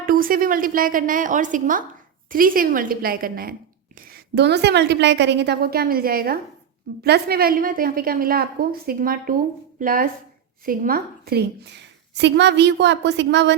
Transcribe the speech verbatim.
To से भी multiply करना है और सिग्मा थ्री से भी मल्टीप्लाई करना है। दोनों से मल्टीप्लाई करेंगे तो आपको क्या मिल जाएगा, प्लस में वैल्यू है तो यहाँ पे क्या मिला आपको, sigma two plus sigma three. Sigma we को आपको सिग्मा वन